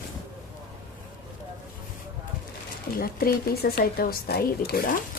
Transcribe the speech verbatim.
ఇలా three pieces అయితే వస్తాయి. ఇది కూడా